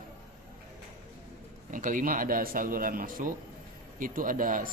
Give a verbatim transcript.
Yang kelima ada saluran masuk, itu ada